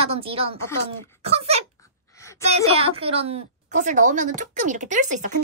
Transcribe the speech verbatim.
라든지 이런 어떤 컨셉에 대한 그런 것을 넣으면 조금 이렇게 뜰 수 있어. 근데